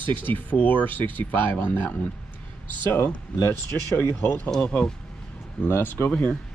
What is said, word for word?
sixty-four, sixty-five on that one. So let's just show you. Hold, hold, hold. Let's go over here.